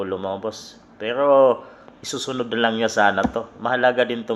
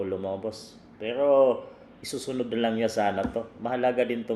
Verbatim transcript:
lumabas. Pero isusunod na lang niya sana to. Mahalaga din to